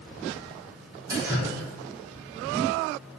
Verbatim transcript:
(no speech)